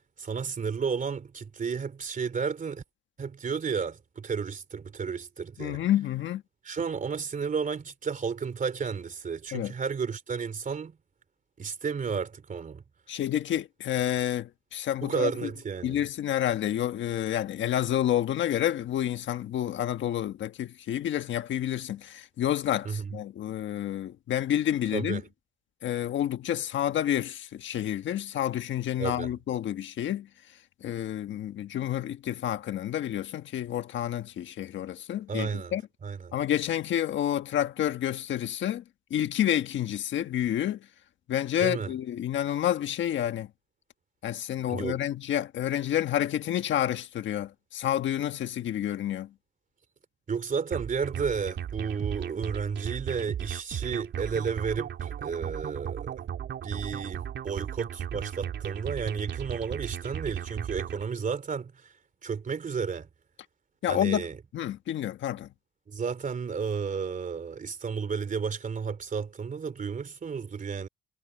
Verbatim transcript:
Sana sınırlı olan kitleyi hep şey derdin, hep diyordu ya bu teröristtir, bu teröristtir Hı diye. hı hı. Hı. Şu an ona sinirli olan kitle halkın ta kendisi. Çünkü Evet. her görüşten insan istemiyor artık onu. Şeydeki e, sen bu Bu kadar tarafı net yani. bilirsin herhalde. Yo- e, yani Elazığlı olduğuna göre bu insan bu Anadolu'daki şeyi bilirsin, yapıyı bilirsin. Hı Yozgat. hı. Yani, e, ben bildim bileli Tabii, e, oldukça sağda bir şehirdir. Sağ düşüncenin tabii. ağırlıklı olduğu bir şehir. E, Cumhur İttifakı'nın da biliyorsun ki ortağının şey, şehri orası diyelim. Aynen, aynen. Ama geçenki o traktör gösterisi ilki ve ikincisi büyüğü bence Değil e, mi? inanılmaz bir şey yani. Yani senin o Yok. öğrenci öğrencilerin hareketini çağrıştırıyor. Sağduyunun sesi gibi görünüyor. Yok zaten bir yerde bu öğrenciyle işçi el ele verip eee, bir boykot başlattığında yani yıkılmamaları işten değil. Çünkü ekonomi zaten çökmek üzere. Ya orada Hani hı, bilmiyorum pardon. zaten eee, İstanbul Belediye Başkanı'nı hapse attığında da duymuşsunuzdur yani.